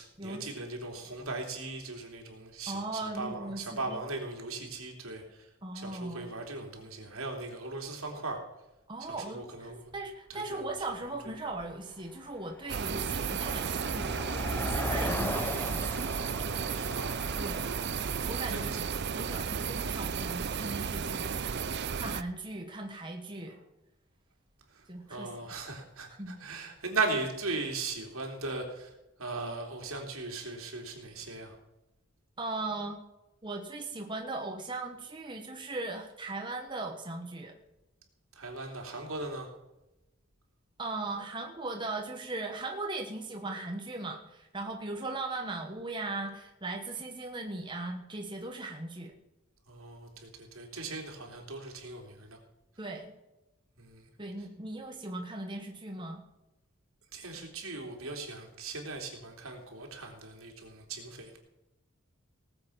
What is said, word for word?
你还记得这种红白机，就是那种小、哦、小霸王、小霸王那种游戏机，对，哦、小时候会玩这种东西，还有那个俄罗斯方块。哦，小时候可能，但是但是我小时候很少玩游戏，就是我对游戏不太感兴趣。我感觉我小时候就是看电视、看韩剧、看台剧。哦，那你最喜欢的呃偶像剧是是是哪些呀？呃，我最喜欢的偶像剧就是台湾的偶像剧。台湾的，韩国的呢？呃，韩国的就是韩国的也挺喜欢韩剧嘛，然后比如说《浪漫满屋》呀，《来自星星的你》呀，这些都是韩剧。哦，对对对，这些好像都是挺有名的。对。嗯。对你，你有喜欢看的电视剧吗？电视剧我比较喜欢，现在喜欢看国产的那种警匪。